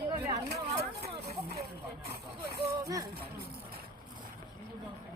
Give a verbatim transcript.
이거 왜 안 나와? 이거 이거는